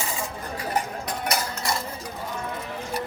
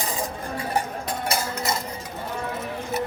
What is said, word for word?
(no speech)